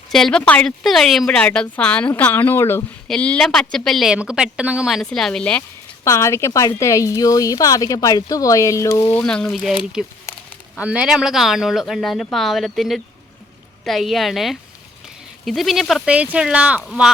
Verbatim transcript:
ചിലപ്പോൾ പഴുത്ത് കഴിയുമ്പോഴാട്ടോ അത് സാധനം കാണുള്ളൂ. എല്ലാം പച്ചപ്പല്ലേ, നമുക്ക് പെട്ടെന്ന് അങ്ങ് മനസ്സിലാവില്ലേ. പാവയ്ക്ക പഴുത്ത് അയ്യോ ഈ പാവയ്ക്ക പഴുത്തു പോയല്ലോ എന്നങ്ങ് വിചാരിക്കും. അന്നേരം നമ്മൾ കാണുള്ളൂ. കണ്ടാൻ്റെ പാവലത്തിൻ്റെ തൈയാണ് ഇത്. പിന്നെ പ്രത്യേകിച്ചുള്ള